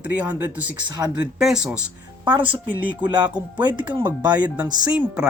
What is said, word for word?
three hundred to six hundred pesos para sa pelikula kung pwede kang magbayad ng same price